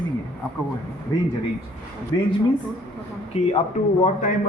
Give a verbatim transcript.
आपका वो है रेंज रेंज रेंज मीन्स कि अप टू व्हाट टाइम